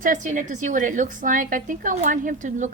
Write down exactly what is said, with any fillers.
testing it to see what it looks like. I think I want him to look